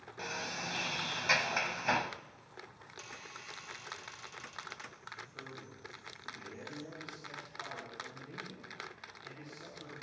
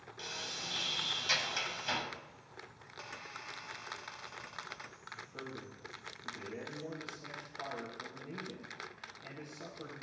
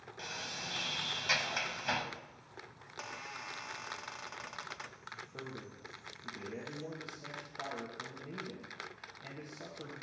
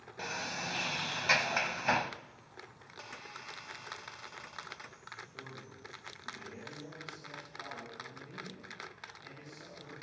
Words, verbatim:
Further, data is only set apart from data and is suffered